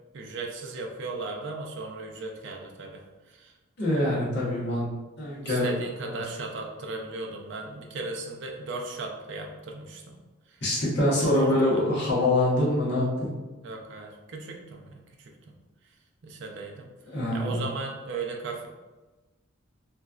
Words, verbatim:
Ücretsiz yapıyorlardı ama sonra ücret geldi tabii. Yani tabii man gel İstediğin kadar shot attırabiliyordum. Ben bir keresinde dört shot bile yaptırmıştım. içtikten sonra böyle Ortaokulda. havalandın mı, ne yaptın? Yok hayır. Küçüktüm ya. Küçüktüm. Lisedeydim. Ya o Ha. zaman öyle kafe,